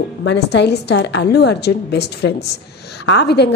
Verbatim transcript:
మన stylish star Allu Arjun best friends. ఆ విధంగా